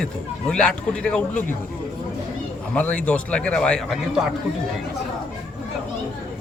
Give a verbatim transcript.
তো নইলে আট কোটি টাকা উঠলো কি করে? আমার এই দশ লাখের আগে তো আট কোটি উঠে গেছে।